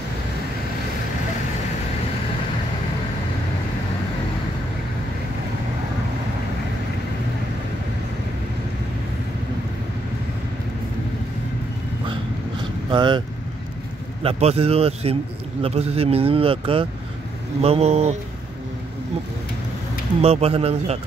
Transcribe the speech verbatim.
A ver, la pose es la pose femenina acá, vamos, vamos pasando acá.